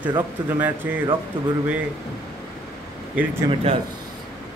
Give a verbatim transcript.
রক্ত জমে আছে, রক্ত বেরোবে, এরিথেমেটাস।